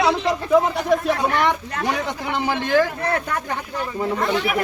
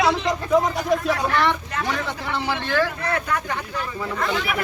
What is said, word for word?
আমি তোর তোমার কাছে এসেছি, আমার মনের কাছ থেকে নাম্বার নিয়ে তোমার নাম্বার